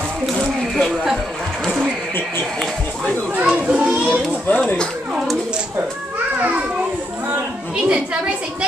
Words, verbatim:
Ethan, celebrate, say